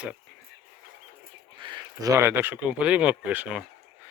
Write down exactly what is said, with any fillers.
Так. Жарить, так що кому потрібно, пишемо.